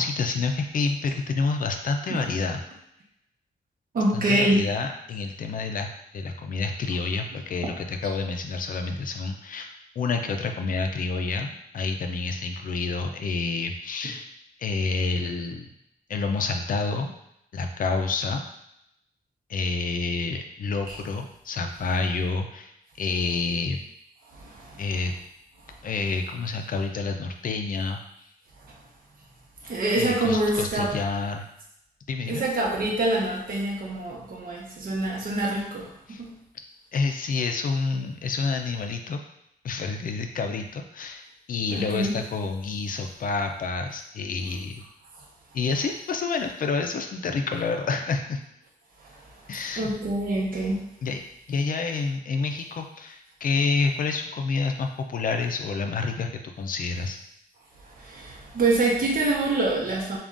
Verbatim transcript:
cositas, sino que aquí en Perú tenemos bastante variedad. Ok. Bastante variedad en el tema de, la, de las comidas criollas, porque lo que te acabo de mencionar solamente son una que otra comida criolla. Ahí también está incluido eh, el, el lomo saltado, la causa, eh, locro, zapallo, eh, eh, eh, ¿cómo se llama? Cabrita a la norteña, Esa eh, como cos- está, costillar. Dime, esa dime. cabrita, la norteña, como, como es, suena, suena rico. Eh, sí, es un, es un animalito, me parece que es cabrito, y Ok. luego está con guiso, papas, y, y así, más o menos, pero es bastante rico, la verdad. Ok, ok. Y, y allá en, en México, ¿qué, cuáles son comidas más populares o las más ricas que tú consideras? Pues aquí tenemos lo- las